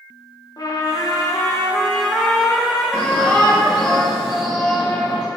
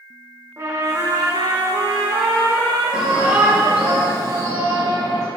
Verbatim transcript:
(no speech)